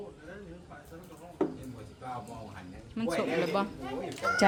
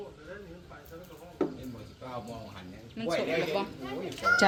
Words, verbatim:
มันสุกหรือเปล่า